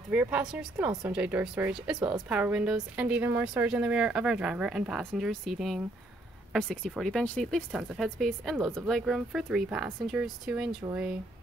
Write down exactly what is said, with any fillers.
The rear passengers can also enjoy door storage as well as power windows, and even more storage in the rear of our driver and passenger seating. Our sixty forty bench seat leaves tons of headspace and loads of legroom for three passengers to enjoy.